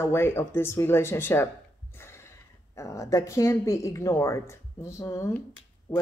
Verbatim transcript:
way of this relationship uh, that can't be ignored. Mm-hmm.